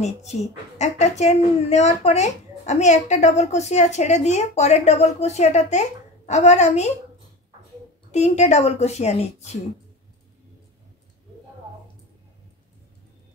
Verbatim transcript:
নিচ্ছি। একটা চেন নেওয়ার পরে আমি একটা ডবল ক্রোশিয়া ছেড়ে দিয়ে পরের ডবল ক্রোশিয়াটাতে আবার আমি তিনটে ডবল ক্রোশিয়া নিচ্ছি।